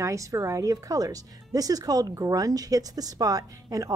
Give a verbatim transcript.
nice variety of colors. This is called Grunge Hits the Spot, and